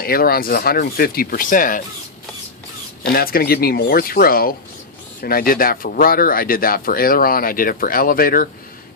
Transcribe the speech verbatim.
Ailerons is one hundred fifty percent, and that's going to give me more throw. And I did that for rudder, I did that for aileron, I did it for elevator.